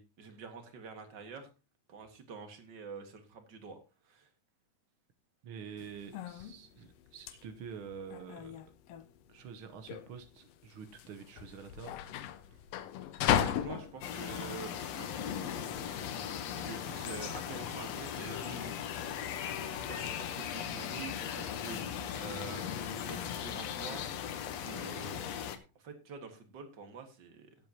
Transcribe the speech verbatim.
J'aime bien rentrer vers l'intérieur pour ensuite enchaîner euh, sur une frappe du droit. Et Ah oui. si si tu devais Ah, ah, euh, ja, ja. choisir un seul poste, jouer toute ta vie, tu choisirais latéral? Moi, je pense que c'est intéressant. En fait, tu vois, dans le football, pour moi, c'est